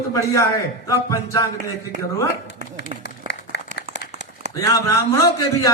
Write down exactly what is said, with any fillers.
बढ़िया है तो अब पंचांग देखने की जरूरत। तो यहाँ ब्राह्मणों के भी